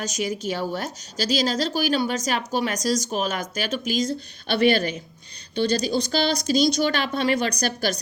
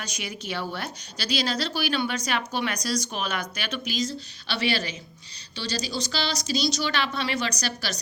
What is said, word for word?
Share किया हुआ है। यदि अनदर कोई नंबर से आपको मैसेज कॉल आते हैं तो प्लीज़ अवेयर रहे। तो यदि उसका स्क्रीनशॉट आप हमें व्हाट्सएप कर